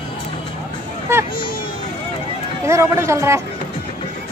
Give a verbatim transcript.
इधर रोबोट चल रहा है।